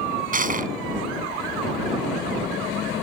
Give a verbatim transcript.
(no speech)